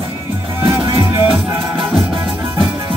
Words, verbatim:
(no speech)